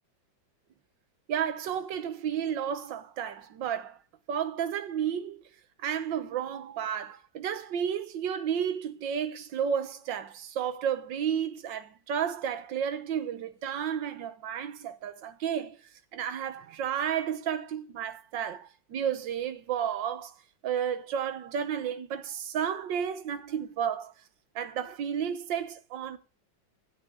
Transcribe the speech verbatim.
Yeah, it's okay to feel lost sometimes, but fog doesn't mean I am the wrong path. It just means you need to take slower steps, softer breaths, and trust that clarity will return when your mind settles again. And I have tried distracting myself, music, walks, uh, jour- journaling, but some days nothing works, and the feeling sits on